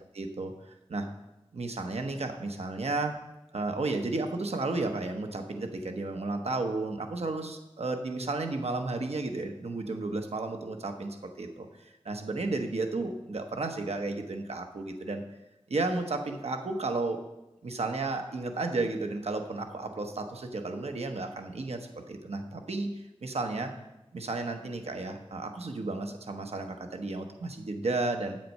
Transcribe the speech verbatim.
Seperti itu. Nah, misalnya nih Kak, misalnya, eee, oh ya jadi aku tuh selalu ya Kak ya ngucapin ketika dia ulang tahun, aku selalu s eee, di misalnya di malam harinya gitu ya, nunggu jam dua belas malam untuk ngucapin seperti itu. Nah sebenarnya dari dia tuh nggak pernah sih Kak kayak gituin ke aku gitu dan, ya ngucapin ke aku kalau misalnya inget aja gitu dan kalaupun aku upload status aja, kalau enggak dia nggak akan ingat seperti itu. Nah tapi misalnya misalnya nanti nih Kak ya, eee, aku setuju banget s sama saran Kakak tadi ya untuk ngasih jeda dan